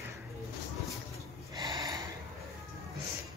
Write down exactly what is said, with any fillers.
(no speech)